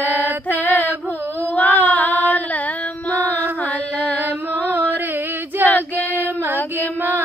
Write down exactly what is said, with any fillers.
थे भुआल महल मोरे जगमग